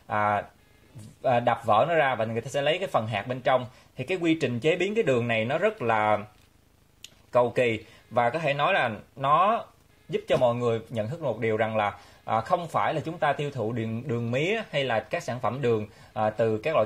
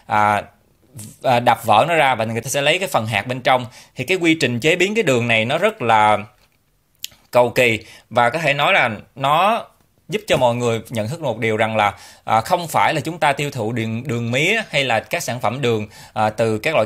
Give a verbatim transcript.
à, à, đập vỡ nó ra và người ta sẽ lấy cái phần hạt bên trong. Thì cái quy trình chế biến cái đường này nó rất là cầu kỳ, và có thể nói là nó giúp cho mọi người nhận thức một điều rằng là à, không phải là chúng ta tiêu thụ đường, đường mía hay là các sản phẩm đường à, từ các loại